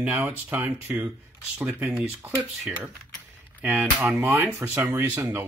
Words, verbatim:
Now it's time to slip in these clips here. And on mine, for some reason, the